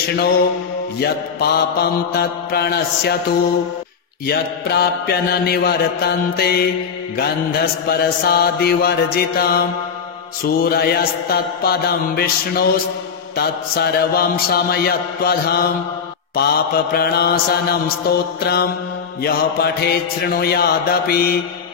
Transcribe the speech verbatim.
विष्णो यत्पापं तत्प्रणश्यतु यत्प्राप्य न निवर्तन्ते गन्धस्पर्शादिवर्जितम् सूरयस्तत्पदं विष्णोस्तत्सर्वं समयत्वधम् पापप्रणाशनं स्तोत्रं यः पठेत् शृणुयादपि